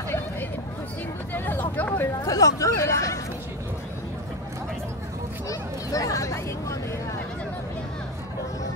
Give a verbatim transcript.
佢師傅姐咧落咗去啦，佢落咗去啦。佢下低影我哋啦。